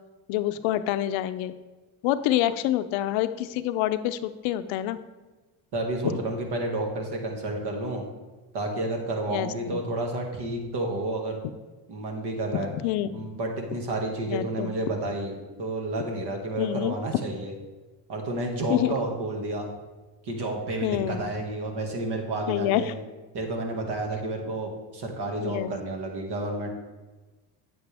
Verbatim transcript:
जब उसको हटाने जाएंगे, बहुत रिएक्शन होता है, हर किसी के बॉडी पे सूट नहीं होता है ना। तभी सोच रहा हूँ कि पहले डॉक्टर से कंसल्ट कर लूँ, ताकि अगर करवाऊँ यस। भी तो थोड़ा सा ठीक तो हो, अगर मन भी कर रहा है। हम्म। बट इतनी सारी चीज़ें यस। तूने मुझे बताई तो लग नहीं रहा कि मेरे को हम्म। करवाना चाहिए। और तूने जॉब का और बोल दिया कि जॉब पे भी दिक्कत हम्म। आएगी, और वैसे भी मेरे को आगे जाके, यस। तेरे को मैंने बताया था कि मेरे को सरकारी जॉब यस। करनी है, लगी गवर्नमेंट